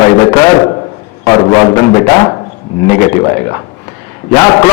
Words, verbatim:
By the curve और work done बेटा negative आएगा। यहां